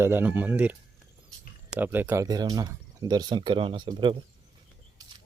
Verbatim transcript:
દાદાનું મંદિર, તો આપણે કાળ ભૈરવના દર્શન કરવાના છે, બરાબર.